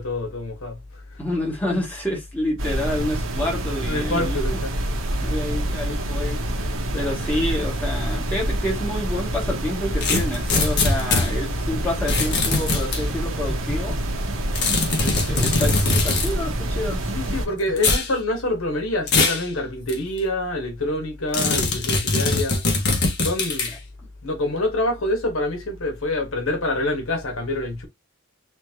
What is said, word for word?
todo, todo mojado. Entonces, literal, no es cuarto, güey. Es cuarto, güey. Ahí, ahí fue. Pero sí, o sea, fíjate que es muy buen pasatiempo que tienen, ¿sí? O sea, es un pasatiempo, por así decirlo, productivo. Está, está chido, está chido. Sí, porque no es solo, no es solo plomería, sino también carpintería, electrónica, electricidad. Son, no, como no trabajo de eso, para mí siempre fue aprender para arreglar mi casa, cambiar el enchufe.